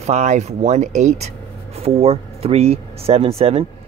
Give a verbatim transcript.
five one eight, four three seven seven.